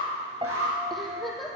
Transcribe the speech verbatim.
(no speech)